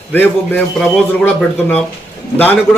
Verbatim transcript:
రేపు మేము ప్రపోజల్ కూడా పెడుతున్నాం. దానికి కూడా